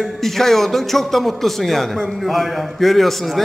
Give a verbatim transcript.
İki ay oldun, çok da mutlusun çok yani. Memnunum. Görüyorsunuz.